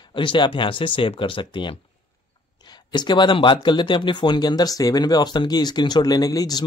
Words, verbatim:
और इसे आप यहाँ से सेव कर सकती हैं। इसके बाद हम बात कर लेते हैं अपनी फोन के अंदर सेव इन पे ऑप्शन की स्क्रीनशॉट लेने के लिए, जिसमें